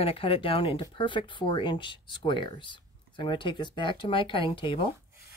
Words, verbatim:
I'm going to cut it down into perfect four inch squares. So I'm going to take this back to my cutting table.